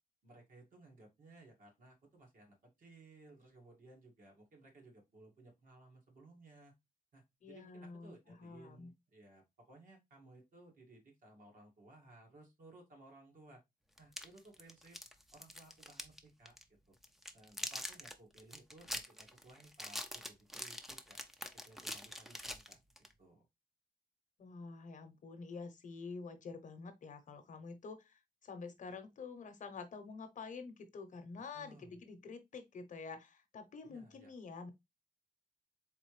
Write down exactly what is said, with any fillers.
Mereka itu nganggapnya ya karena aku tuh masih anak kecil, terus kemudian juga mungkin mereka juga belum punya pengalaman sebelumnya. Nah, jadi Iya, mungkin aku tuh jadiin, paham. ya pokoknya kamu itu dididik sama orang tua harus nurut sama orang tua. Nah, itu tuh prinsip orang tua aku banget sih, Kak, gitu. Dan apapun yang aku pilih itu masih aku tuain pasti jadi kritik, Kak, gitu dengan habis-habisan, Kak, gitu. Wah, ya ampun, iya sih, wajar banget ya kalau kamu itu sampai sekarang tuh ngerasa nggak tahu mau ngapain gitu karena Betul. dikit-dikit dikritik gitu ya. Tapi Iya mungkin iya. nih ya,